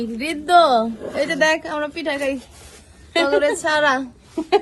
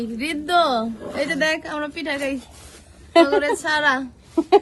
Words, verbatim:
বৃদ্ধ এই যে দেখ আমরা পিঠা খাই ছাড়া